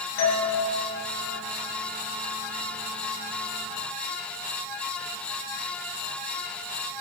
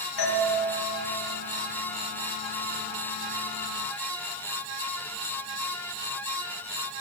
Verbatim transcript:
(no speech)